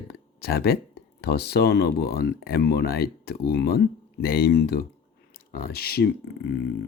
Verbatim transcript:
자벳, the son of an Ammonite woman named 어, 시, 음,